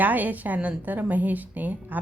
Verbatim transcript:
या यशानंतर महेशने